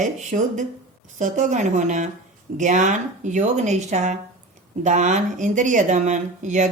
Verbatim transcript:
शुद्ध सतोगुण होना, ज्ञान, योग निष्ठा, दान, इंद्रिय दमन, यज्ञ